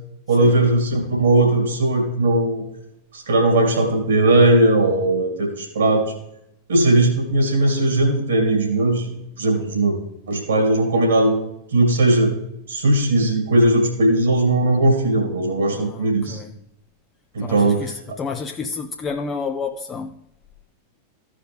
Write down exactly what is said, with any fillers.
pode haver sempre uma outra pessoa que, não, que se calhar não vai gostar tanto da ideia ou até dos pratos. Eu sei disto, eu conheço imensa gente que tem amigos meus, por exemplo, os meus pais, eles não comem nada, tudo o que seja sushis e coisas de outros países, eles não, não confiam, eles não gostam de comer isso. Okay. Então, então, achas que isto, então achas que isto, se calhar, não é uma boa opção?